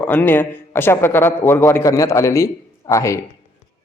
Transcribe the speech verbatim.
अन्य अशा प्रकारात वर्गवारी करण्यात आलेली आहे.